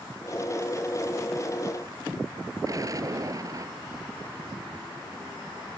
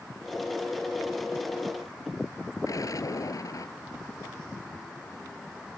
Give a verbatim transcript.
(no speech)